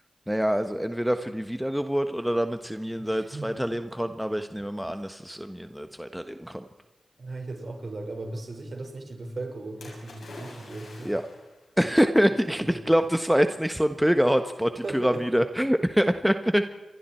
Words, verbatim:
Na ja, also entweder für die Wiedergeburt oder damit sie im Jenseits weiterleben konnten, aber ich nehme mal an, dass es im Jenseits weiterleben konnten. Hätte ich jetzt auch gesagt, aber bist du sicher, dass nicht die Bevölkerung ist, die die besuchen dürfen? Ja. Ich ich glaube, das war jetzt nicht so 'n Pilger-Hotspot, die Pyramide.